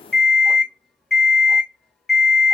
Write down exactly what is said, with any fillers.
(no speech)